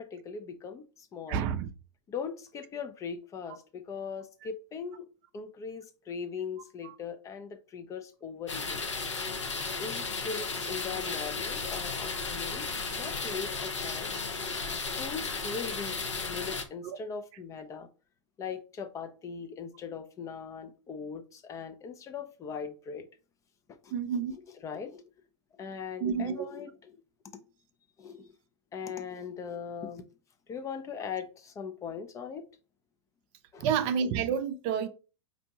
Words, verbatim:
automatically become small. Don't skip your breakfast because skipping increase cravings later and the triggers overeating. Eat fruits in the morning or afternoon, not late at night. Choose whole wheat millet instead of maida, like chapati instead of naan, oats, and instead of white bread, Mhm. right? And avoid and uh, do you want to add some points on it? Yeah, I mean, I don't uh,